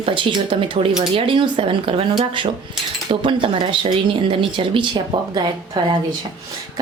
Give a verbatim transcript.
પછી જો તમે થોડી વરિયાળીનું સેવન કરવાનું રાખશો તો પણ તમારા શરીરની અંદરની ચરબી છે આપોઆપ ગાયબ થવા લાગે છે.